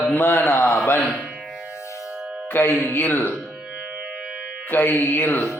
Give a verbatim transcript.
பத்மநாபன் கையில் கையில்